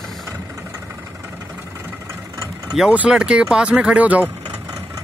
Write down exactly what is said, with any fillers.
या उस लड़के के पास में खड़े हो जाओ।